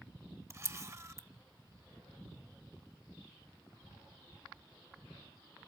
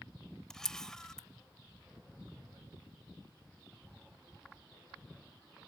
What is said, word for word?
(no speech)